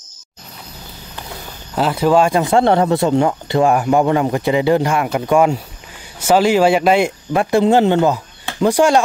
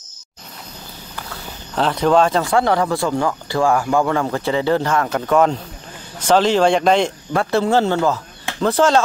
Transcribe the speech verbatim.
อ่าถือว่าจังสั้นเนาะท่านผู้ชมเนาะถือว่าบ่าวนำก็จะได้เดินทางกันก่อนซาลี่ว่าอยากได้บัตรเติมเงินมันบ่มื้อซ้อยแล้ว